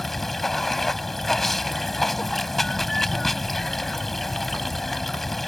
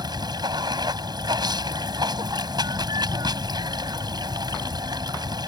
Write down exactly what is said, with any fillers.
(no speech)